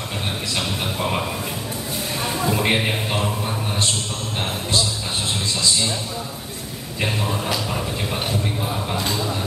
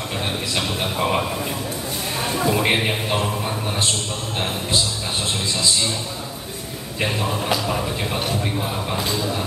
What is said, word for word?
Dengan sambutan Pak Wakil. Kemudian yang terhormat narasumber dan peserta sosialisasi, yang terhormat para pejabat publik Kota Bandung.